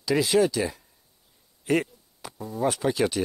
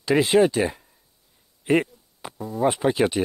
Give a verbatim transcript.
трясете, и у вас пакет есть.